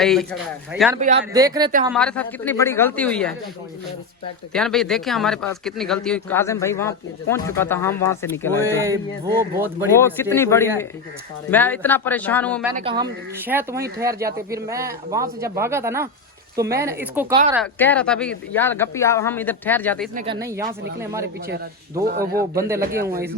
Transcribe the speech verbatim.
ध्यान भाई आप देख रहे थे हमारे साथ कितनी बड़ी गलती हुई है। ध्यान भाई देखे हमारे पास कितनी गलती हुई। काजिम भाई वहाँ पहुँच चुका था, हम वहाँ से निकल आए थे। वो बहुत बड़ी वो कितनी बड़ी, मैं इतना परेशान हूँ। मैंने कहा हम शायद वहीं ठहर जाते। फिर मैं वहाँ से जब भागा था ना तो मैं इसको कह कह रहा था भाई यार गप्पी हम इधर ठहर जाते। इसने कहा नहीं यहाँ से निकले, हमारे पीछे दो वो बंदे लगे हुए हैं।